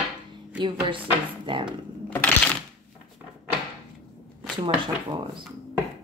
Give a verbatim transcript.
You versus them. Two more shuffles.